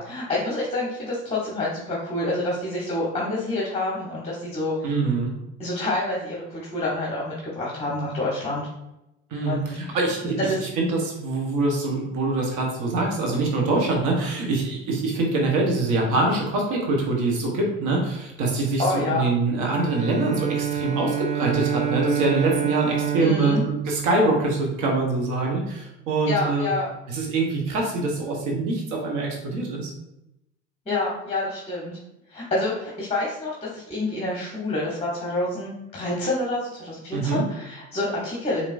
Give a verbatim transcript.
Ah, ich muss echt sagen, ich finde das trotzdem halt super cool, also, dass die sich so angesiedelt haben und dass die so Mhm. so teilweise ihre Kultur dann halt auch mitgebracht haben nach Deutschland. Mhm. Ähm, Aber ich das ich ist ich finde das, wo wo das so wo du das grad so sagst, also, nicht nur Deutschland, ne? Ich ich ich finde generell diese japanische Cosplay-Kultur, die es so gibt, ne, dass die sich Oh so in ja. den, äh, anderen Ländern so extrem ausgebreitet hat, ne? Das ist ja in den letzten Jahren extrem, Mhm. ähm, geskyrocketet, kann man so sagen. Und, Ja, äh, ja. es ist irgendwie krass, wie das so aus dem Nichts auf einmal explodiert ist. Ja, ja, das stimmt. Also, ich weiß noch, dass ich irgendwie in der Schule, das war zweitausenddreizehn oder so, zweitausendvierzehn, Mhm. so 'n Artikel